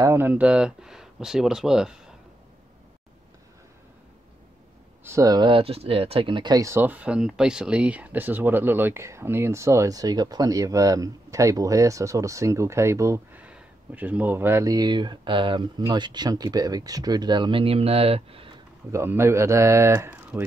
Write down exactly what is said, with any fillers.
down and uh, we'll see what it's worth. So uh, just yeah, taking the case off, and basically this is what it looked like on the inside. So you got plenty of um, cable here, so sort of single cable, which is more value. Um, nice chunky bit of extruded aluminium there. We've got a motor there. We